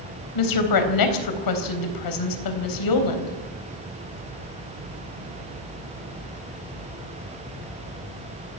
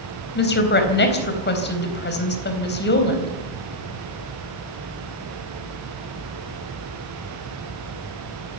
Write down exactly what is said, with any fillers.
Mister Brett next requested the presence of Miz Yoland.